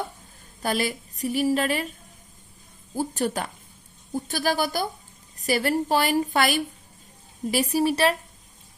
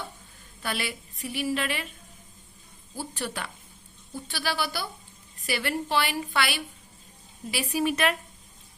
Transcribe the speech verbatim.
তাহলে সিলিন্ডারের উচ্চতা উচ্চতা কত সেভেন পয়েন্ট ফাইভ ডেসিমিটার